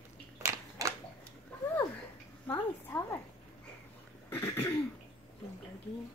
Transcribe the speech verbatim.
Whew, Mommy's tired. You want to go again?